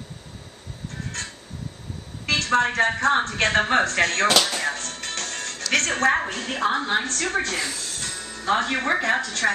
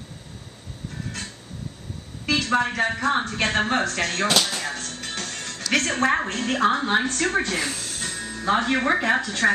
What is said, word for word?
Beachbody dot com to get the most out of your workouts. Visit Wowie, the online super gym. Log your workout to track